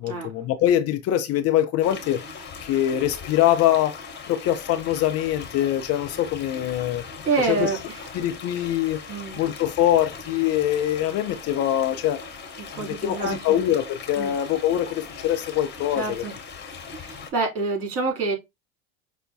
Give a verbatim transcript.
Molto, Eh. mo ma poi addirittura si vedeva alcune volte che respirava propio affannosamente, ceh non so come faceva Eh. questi respiri qui Mh. molto forti e a me metteva ceh Un po' mi di metteva quasi disagio. paura perché Mh. avevo paura che le succedesse qualcosa, Certo. capito? Beh, uhm, diciamo che